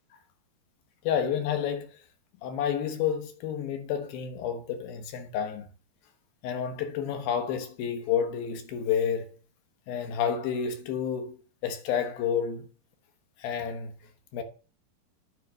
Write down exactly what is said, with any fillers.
Yeah, even I like uh, my wish was to meet the king of the ancient time and wanted to know how they speak, what they used to wear, and how they used to extract gold and